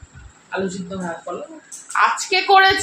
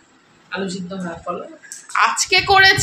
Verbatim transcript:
আলু সিদ্ধ ভাত বলো আজকে করেছি